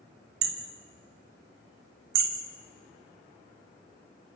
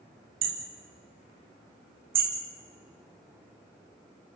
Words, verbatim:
(no speech)